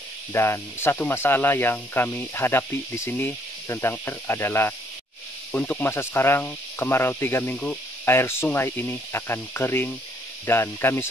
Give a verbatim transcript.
Dan satu masalah yang kami hadapi di sini tentang air adalah untuk masa sekarang kemarau tiga minggu, air sungai ini akan kering dan kami